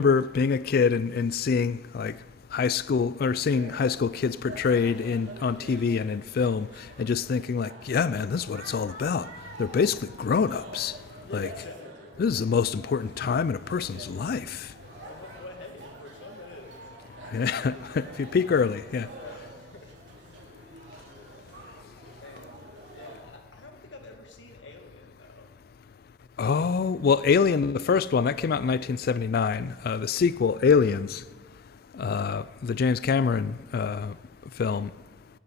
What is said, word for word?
remember being a kid and, and seeing like high school or seeing high school kids portrayed in on T V and in film, and just thinking like, yeah, man, this is what it's all about. They're basically grown-ups. Like, this is the most important time in a person's life. Yeah, if you peak early, yeah. Oh, well, Alien, the first one, that came out in nineteen seventy-nine. Uh, the sequel, Aliens, uh, the James Cameron uh, film,